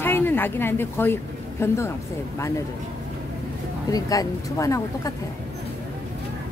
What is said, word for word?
차이는 나긴 하는데 거의 변동이 없어요, 마늘은. 그러니까 초반하고 똑같아요.